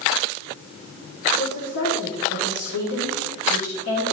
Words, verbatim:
was the subject of a Sweden which ended